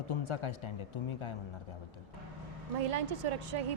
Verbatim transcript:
तुमचा काय स्टँड आहे, तुम्ही काय म्हणणार त्याबद्दल? महिलांची सुरक्षा ही